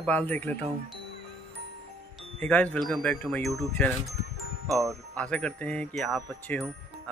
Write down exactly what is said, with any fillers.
बाल देख लेता हूँ। Hey guys, welcome back to my YouTube channel और आशा करते हैं कि आप अच्छे हों।